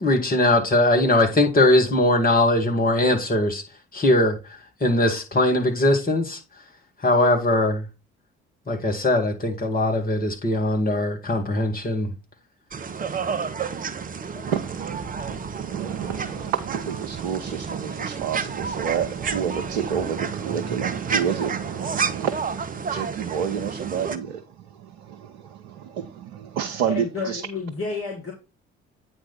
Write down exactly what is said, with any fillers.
reaching out to, you know, I think there is more knowledge and more answers here in this plane of existence. However, like I said, I think a lot of it is beyond our comprehension. School system is responsible for that. Whoever took over the curriculum, who was it? J P Morgan or somebody that funded this.